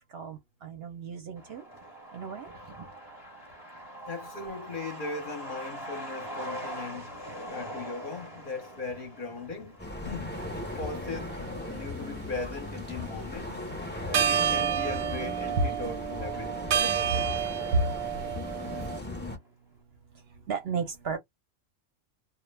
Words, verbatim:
calm, I know, musing too, in a way. Absolutely, there is a mindfulness component uh, to yoga that's very grounding. It forces you to be present in the moment, and it can be a great antidote to everything else. That makes per-